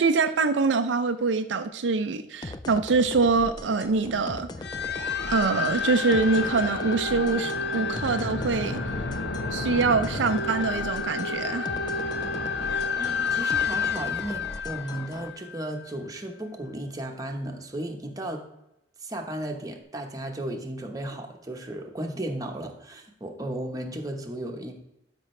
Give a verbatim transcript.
居家办公的话，会不会导致于导致说，呃，你的，呃，就是你可能无时无时无刻都会需要上班的一种感觉？其实还好，因为我们的这个组是不鼓励加班的，所以一到下班的点，大家就已经准备好，就是关电脑了。我呃，我们这个组有一